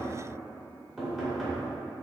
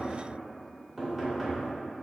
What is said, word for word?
(no speech)